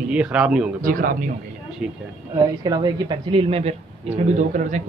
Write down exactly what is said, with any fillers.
ये ख़राब नहीं होंगे? जी ख़राब नहीं होंगे। ठीक है। इसके अलावा एक ये पेंसिल हिल में फिर इसमें भी दो कलर्स हैं,